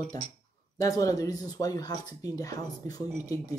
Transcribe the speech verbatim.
water. That's one of the reasons why you have to be in the house before you take this.